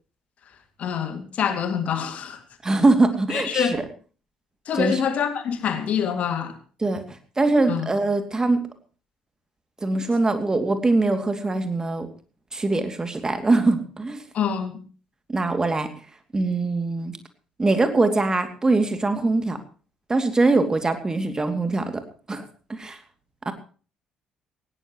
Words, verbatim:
嗯，价格很高，就是是，特别是它专门产地的话，对，但是嗯，呃，它怎么说呢？我我并没有喝出来什么区别，说实在的。嗯，那我来，嗯，哪个国家不允许装空调？倒是真有国家不允许装空调的。